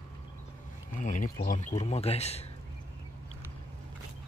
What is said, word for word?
Oh, ini pohon kurma guys.